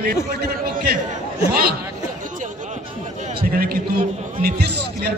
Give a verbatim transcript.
সেখানে কিন্তু নীতিশ ক্লিয়ার